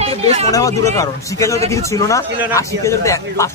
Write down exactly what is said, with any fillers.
বেশ মনে হওয়া দূরের কারণ শিক্ষা জগতে কিছু ছিল না, শিক্ষা জগতে